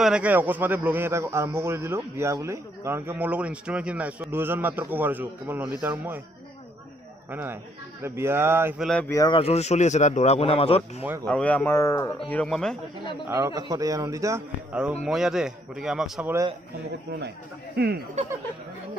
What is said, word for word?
এনেকে অকস্মাতে ব্লগিং এটা আৰম্ভ কৰি দিলো বিয়া বুলি কাৰণ কি মোৰ লগত ইনস্ট্ৰুমেন্ট কিন নাই সো দুজন মাত্ৰ কভাৰছো কেৱল নন্দিতা আৰু মই হয় না নাই এ বিয়া ইফালে বিয়াৰ কাৰ্যসূচী চলি আছে তাত দৰা কইনা মাজত আৰু এই আমাৰ হিৰক মামে আৰু কাষত এই নন্দিতা আৰু মই ইয়াতে গতিকে আমাক চাবলৈ সম্ভৱ কোনো নাই